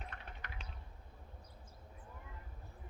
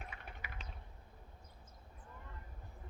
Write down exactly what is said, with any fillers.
(no speech)